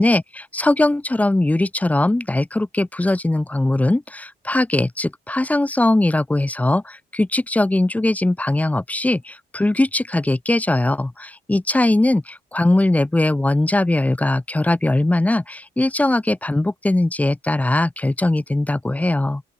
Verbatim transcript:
네, 석영처럼 유리처럼 날카롭게 부서지는 광물은 파괴, 즉 파상성이라고 해서 규칙적인 쪼개진 방향 없이 불규칙하게 깨져요. 이 차이는 광물 내부의 원자별과 결합이 얼마나 일정하게 반복되는지에 따라 결정이 된다고 해요.